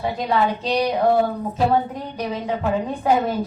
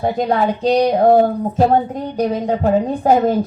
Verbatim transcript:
त्याचे लाडके मुख्यमंत्री देवेंद्र फडणवीस साहेब यांच्या